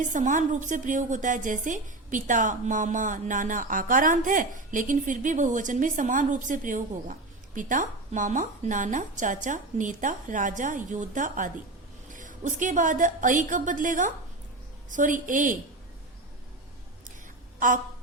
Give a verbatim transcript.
समान रूप से प्रयोग होता है, जैसे पिता, मामा, नाना आकारांत है लेकिन फिर भी बहुवचन में समान रूप से प्रयोग होगा। पिता, मामा, नाना, चाचा, नेता, राजा, योद्धा आदि। उसके बाद आई कब बदलेगा, सॉरी ए,